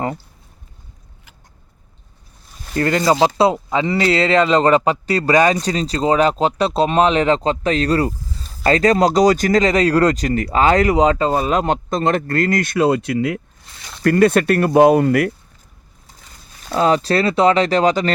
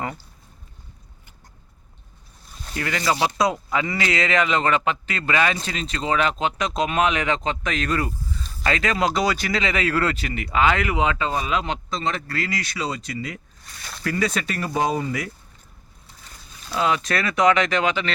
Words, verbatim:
ఈ విధంగా మొత్తం అన్ని ఏరియాల్లో కూడా ప్రతి బ్రాంచ్ నుంచి కూడా కొత్త కొమ్మ లేదా కొత్త ఇగురు అయితే మొగ్గ వచ్చింది లేదా ఇగురు వచ్చింది. ఆయిల్ వాడటం వల్ల మొత్తం కూడా గ్రీనిష్లో వచ్చింది. పిందె సెట్టింగ్ బాగుంది. చేను తోట అయితే మాత్రం